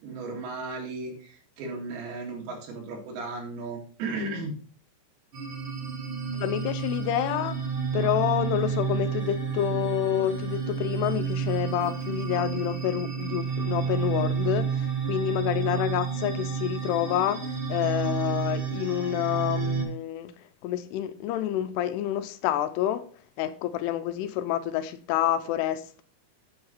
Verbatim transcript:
normali, che non, non facciano troppo danno. Allora, mi piace l'idea, però non lo so, come ti ho detto, ti ho detto prima, mi piaceva più l'idea di un open, di un open world, quindi magari la ragazza che si ritrova eh, in un, um, come si- in- non in un pa- in uno stato, ecco, parliamo così, formato da città, foreste